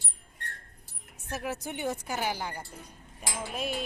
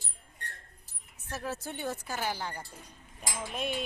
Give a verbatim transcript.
सगळं चुलीवरच करायला लागत त्यामुळे लई